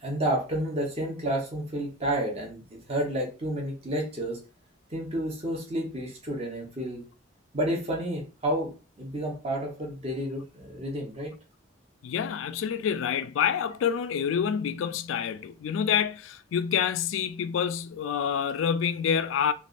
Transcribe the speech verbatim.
And the afternoon, the same classroom feel tired and it heard like too many lectures. Seem to be so sleepy student and feel. But it's funny how it become part of a daily ru- rhythm, right? Yeah, absolutely right. By afternoon, everyone becomes tired too. You know that you can see people uh, rubbing their eyes